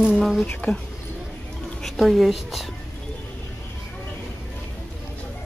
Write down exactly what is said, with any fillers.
немножечко, что есть.